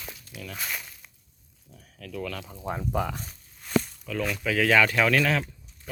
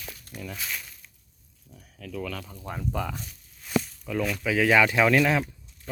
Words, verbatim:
นี่นะให้ดูนะผักหวานป่าก็ลงไปยาวๆแถวนี้นะครับ